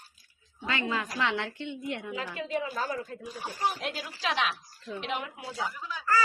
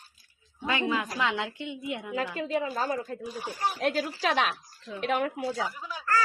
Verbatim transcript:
buying মাছ মা নারকেল দিয়ে রান্না নারকেল দিয়ে রান্না আমারও খাইতে মজা এই যে রূপচাঁদা এটা অনেক মজা